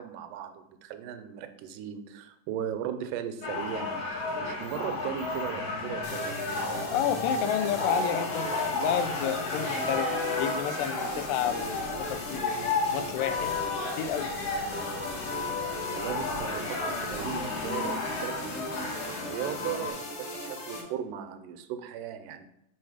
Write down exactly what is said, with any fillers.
مع بعض وبتخلينا مركزين، ورد فعل السريع مش مجرد جري كده ولا كده وخلاص. اه وفيها كمان لعبة عالية جدا، لاعب يكون محترف يجي مثلا تسعة ولا ستاشر في ماتش واحد كتير قوي. والله بص الرياضة بس شكل فورمة يعني أسلوب حياة يعني.